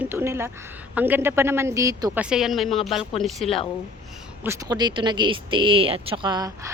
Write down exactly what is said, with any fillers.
nila. Ang ganda pa naman dito kasi yan may mga balcony sila, oh. Gusto ko dito nag-i-stay at saka